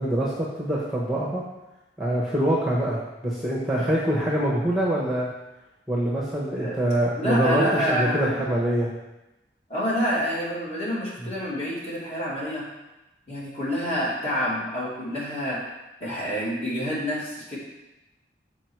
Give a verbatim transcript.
دراستك تبدأ تطبقها آه، في الواقع بقى، بس انت خايف من حاجة مجهولة ولا ولا مثلا انت ما لا جربتش قبل كده الحياة العملية؟ اه لا يعني دايما بشوف كده من بعيد كده الحياة العملية، يعني كلها تعب او كلها ح- جهاد نفسي كده.